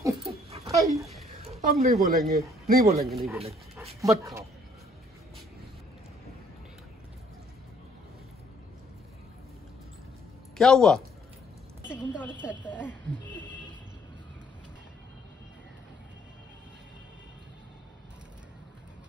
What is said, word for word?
हम नहीं बोलेंगे, नहीं बोलेंगे, नहीं बोलेंगे, मत खाओ। क्या हुआ? है।